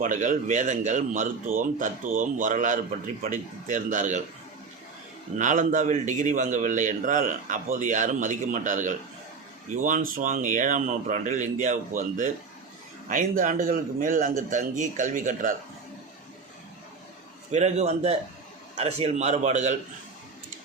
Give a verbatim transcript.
பாடுகள், வேதங்கள், மருத்துவம், தத்துவம், வரலாறு பற்றி படித்து தேர்ந்தார்கள். நாலந்தாவில் டிகிரி வாங்கவில்லை என்றால் அப்போது யாரும் மதிக்க மாட்டார்கள். யுவான் சுவாங் ஏழாம் நூற்றாண்டில் இந்தியாவுக்கு வந்து ஐந்து ஆண்டுகளுக்கு மேல் அங்கு தங்கி கல்வி கற்றார். பிறகு வந்த அரசியல் மாறுபாடுகள்,